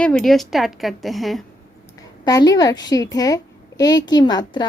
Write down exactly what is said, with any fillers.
Video start करते हैं। पहली वर्कशीट है ए की मात्रा।